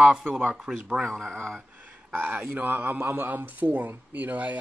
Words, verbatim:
How I feel about Chris Brown. I, I, I you know, I'm, I'm, I'm for him. You know, I.